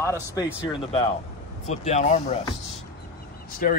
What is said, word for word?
A lot of space here in the bow. Flip down armrests. Stereo